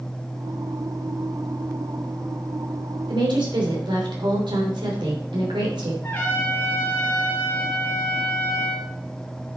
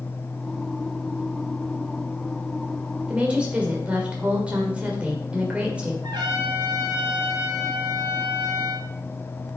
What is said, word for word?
The Major's visit left old John Sedley in a great state.